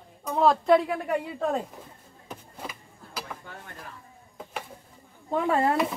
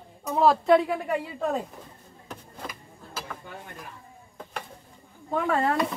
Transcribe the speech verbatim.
നമ്മൾ ഒറ്റയടിക്കണ്ട് കൈ ഇട്ടാലേ വേണ്ട ഞാൻ